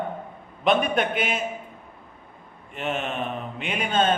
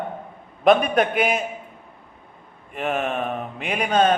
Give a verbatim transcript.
ಬಂದಿದ್ದಕ್ಕೆ ಮೇಲಿನ